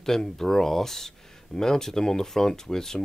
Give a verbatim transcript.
them brass, mounted them on the front with some